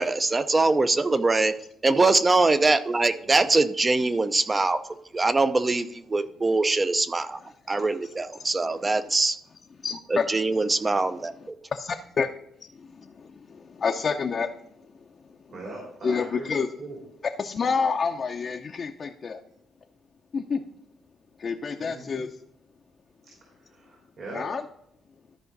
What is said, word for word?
That's all we're celebrating. And plus, not only that, like, that's a genuine smile from you. I don't believe you would bullshit a smile. I really don't. So that's a genuine smile on that picture. I second that. I second that. Well, yeah, because that smile, I'm like, yeah, you can't fake that. Can't fake that, sis. Yeah. Nah,